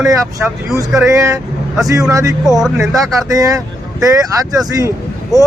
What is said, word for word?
ਨੇ ਆਪ ਸ਼ਬਦ ਯੂਜ਼ ਕਰੇ ਹੈ, ਅਸੀਂ ਉਹਨਾਂ ਦੀ ਘੋਰ ਨਿੰਦਾ ਕਰਦੇ ਹਾਂ ਤੇ ਅੱਜ ਅਸੀਂ